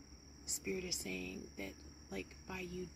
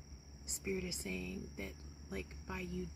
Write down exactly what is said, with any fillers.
Spirit is saying that, like, by you